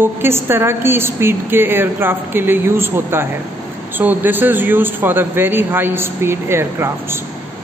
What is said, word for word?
वो किस तरह की स्पीड के एयरक्राफ्ट के लिए यूज़ होता है. So this is used for the very high speed aircrafts.